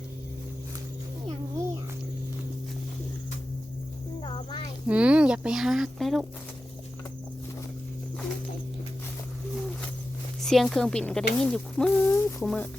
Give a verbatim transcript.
อย่างนี้อ่ะดอกไม้อืมอย่าไปหักนะลูกเสียงเครื่องบินก็ได้ยินอยู่คู่มือคู่มือ